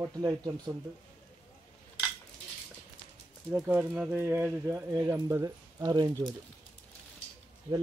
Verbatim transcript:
Hotel items ഉണ്ട്. ഇതൊക്കെ വരുന്നത് ഏഴ് രൂപ ഏഴ് അമ്പത് ആ റേഞ്ച് വരും.